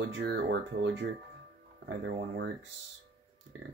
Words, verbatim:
Pillager or Pillager. Either one works. Here.